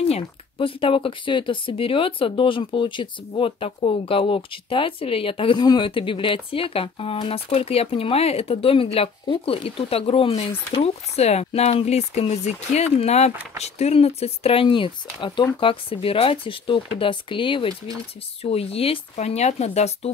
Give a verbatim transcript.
После того, как все это соберется, должен получиться вот такой уголок читателя. Я так думаю, это библиотека. А, насколько я понимаю, это домик для куклы. И тут огромная инструкция на английском языке на четырнадцать страниц о том, как собирать и что куда склеивать. Видите, все есть, понятно, доступно.